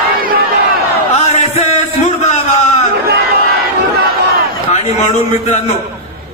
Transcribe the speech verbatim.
R S S मुर्दाबाद. आणि म्हणून मित्रांनो,